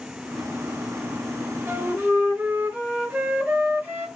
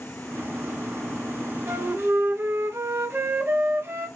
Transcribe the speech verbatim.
(no speech)